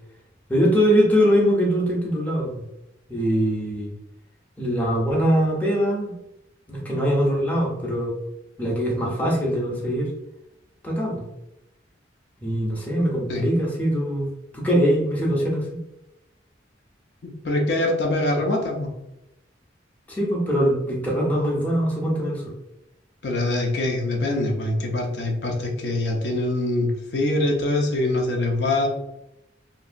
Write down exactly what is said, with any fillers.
Pero yo tuve, yo tuve lo mismo que tú estás titulado. Y la buena pega no es que no haya en otros lados, pero la que es más fácil de conseguir está acá, po. Y no sé, me Sí. complica así. ¿Tú, tú qué harías en mi situación así? Pero es que hay harta pega remata, po. Sí, pues, pero el internet no es muy bueno, suponte en el sur. Pero de qué depende, pues en qué parte. Hay partes que ya tienen fibra y todo eso y no se les va.